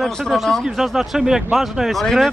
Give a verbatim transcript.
Przede wszystkim zaznaczymy, jak ważna jest krew.